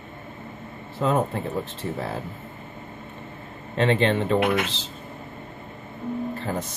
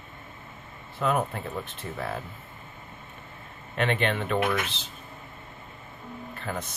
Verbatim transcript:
So I don't think it looks too bad. And again, the doors kind of